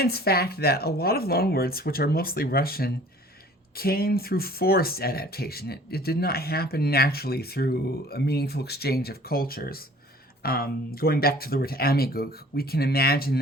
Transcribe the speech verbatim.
fact that a lot of loanwords, which are mostly Russian, came through forced adaptation. It, it did not happen naturally through a meaningful exchange of cultures. Um, going back to the word amiguk, we can imagine